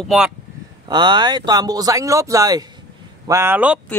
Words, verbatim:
mọt. Đấy, toàn bộ rãnh lốp dày. Và lốp thì